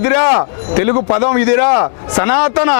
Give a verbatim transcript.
ఇదిరా తెలుగు పదం ఇదిరా సనాతన